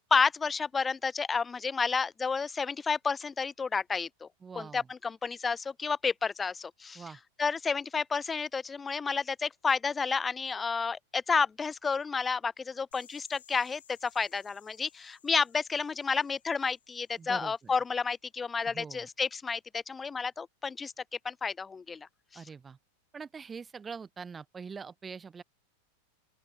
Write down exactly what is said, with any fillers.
पाच वर्षापर्यंतचे अ, म्हणजे मला जवळ पन्नास टक्के तरी तो डाटा येतो. कोणत्या वॉव! पण कंपनीचा असो किंवा पेपरचा असो. वाह! तर पन्नास टक्के येतो त्याच्यामुळे मला त्याचा एक फायदा झाला आणि अ, याचा अभ्यास करून मला बाकीचा जो पंचवीस टक्के आहे त्याचा फायदा झाला. म्हणजे मी अभ्यास केला म्हणजे मला मेथड माहिती आहे, त्याचा बरोबर. फॉर्म्युला माहिती किंवा मला हो. त्याचे स्टेप्स माहिती त्याच्यामुळे मला तो पंचवीस टक्के पण फायदा होऊन गेला. अरे वाह! पण आता हे सगळं होताना पहिलं अपयश आपल्या